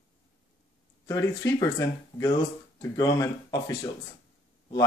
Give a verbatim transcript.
thirty-three percent goes to government officials.